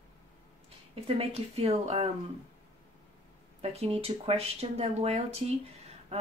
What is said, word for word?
if they make you feel um, like you need to question their loyalty,